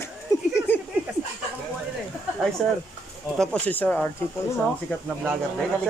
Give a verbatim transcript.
Ay sir, ito po si Sir Archie po, isang sikat na vlogger.